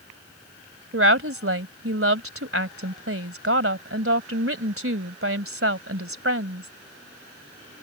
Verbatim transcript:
Throughout his life he loved to act in plays got up and often written too by himself and his friends.